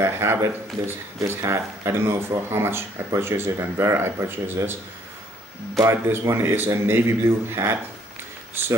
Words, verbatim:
I have it, this this hat. I don't know for how much I purchased it and where I purchased this, but this one is a navy blue hat. So